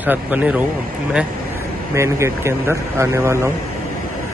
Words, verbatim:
साथ बने रहो। मैं मेन गेट के अंदर आने वाला हूँ।